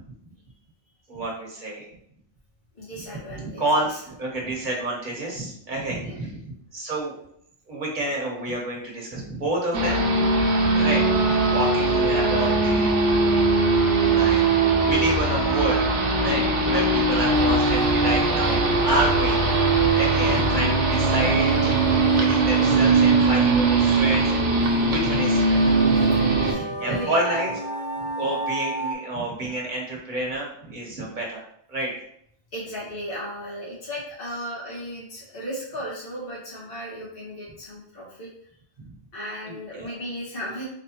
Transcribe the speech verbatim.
what we say, con, Disadvantages. okay, disadvantages. Okay, Yeah. so we can we are going to discuss both of them. Okay, talking about the, like, we live in a world, right, where people are constantly right now arguing, okay, and trying to decide within themselves and fighting over strength, which one is better, employee Yeah. life or being or being an entrepreneur is uh, better, right? Exactly. Uh, it's like uh, it's risk also, but somewhere you can get some profit and Yeah. maybe somewhere